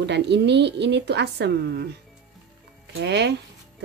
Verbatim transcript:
Dan ini ini tuh asem. Oke.